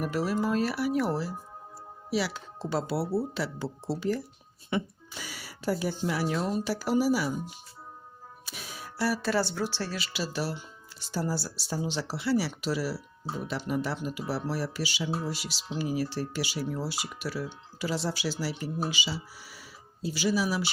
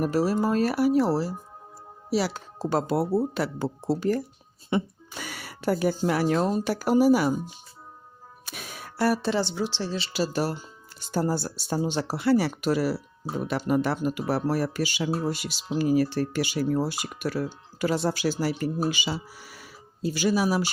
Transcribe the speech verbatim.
były moje anioły. Jak Kuba Bogu, tak Bóg Kubie. Tak jak my aniołom, tak one nam. A teraz wrócę jeszcze do stana, stanu zakochania, który był dawno, dawno. To była moja pierwsza miłość i wspomnienie tej pierwszej miłości, który, która zawsze jest najpiękniejsza i wrzyna nam się